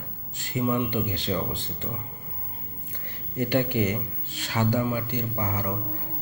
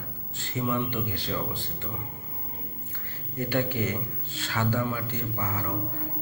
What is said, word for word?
সীমান্ত ঘেঁষে অবস্থিত। এটাকে সাদা মাটির পাহাড়ও